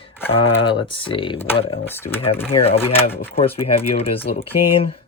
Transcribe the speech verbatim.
Uh, let's see, what else do we have in here? Oh, we have, of course, we have Yoda's little cane.